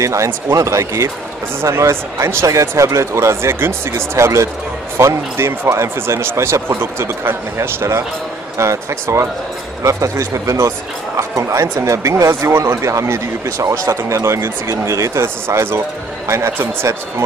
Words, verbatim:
zehn eins ohne drei G. Das ist ein neues Einsteiger-Tablet oder sehr günstiges Tablet von dem vor allem für seine Speicherprodukte bekannten Hersteller. Äh, Trexor läuft natürlich mit Windows acht Punkt eins in der Bing-Version und wir haben hier die übliche Ausstattung der neuen günstigeren Geräte. Es ist also ein Atom Z